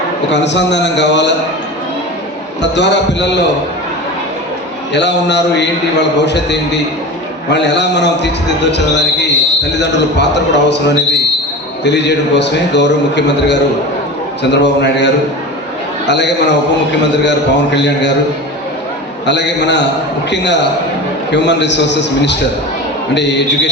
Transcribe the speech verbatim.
ఒక అనుసంధానం కావాలా, తద్వారా పిల్లల్లో ఎలా ఉన్నారు ఏంటి, వాళ్ళ భవిష్యత్తు ఏంటి, వాళ్ళని ఎలా మనం తీర్చిదిద్దొచ్చు అనడానికి తల్లిదండ్రుల పాత్ర కూడా అవసరం అనేది తెలియజేయడం కోసమే గౌరవ ముఖ్యమంత్రి గారు చంద్రబాబు నాయుడు గారు, అలాగే మన ఉప ముఖ్యమంత్రి గారు పవన్ కళ్యాణ్ గారు, అలాగే మన ముఖ్యంగా హ్యూమన్ రిసోర్సెస్ మినిస్టర్ అంటే ఎడ్యుకేషన్